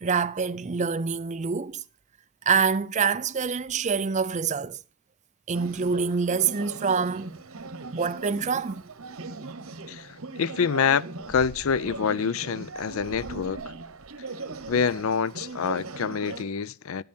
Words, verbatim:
rapid learning loops, and transparent sharing of results, including lessons from what went wrong. If we map cultural evolution as a network where nodes are communities and